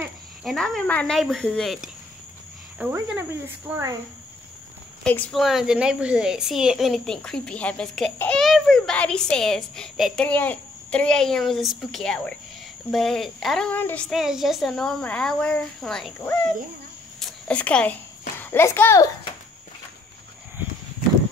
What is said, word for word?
And I'm in my neighborhood. And we're gonna be exploring exploring the neighborhood, see if anything creepy happens. Cause everybody says that three A M is a spooky hour. But I don't understand, it's just a normal hour. Like, what? Yeah. It's okay. Let's go.